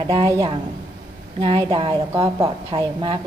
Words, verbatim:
ได้อย่างง่ายดายแล้วก็ปลอดภัยมาก